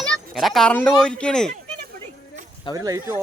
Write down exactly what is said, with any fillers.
എടാ കറണ്ട് പോയിരിക്കാണ് അവര് ലൈറ്റ്